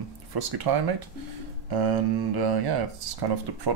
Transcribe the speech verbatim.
first guitar I made, and uh, yeah, it's kind of the product.